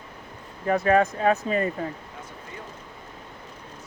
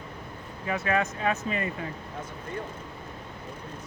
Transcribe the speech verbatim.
You guys ask, ask me anything. How's it feel?